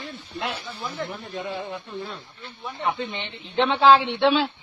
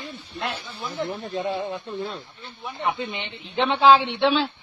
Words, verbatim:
අපි මේ ඉදම කාගේද ඉදම